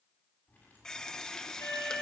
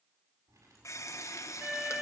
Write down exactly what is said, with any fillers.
(no speech)